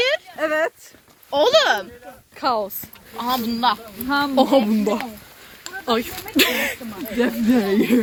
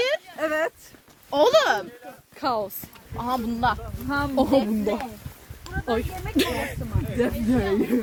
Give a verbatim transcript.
Evet. Oğlum. Kaos. Aha bunda. Aha bunda. Ay.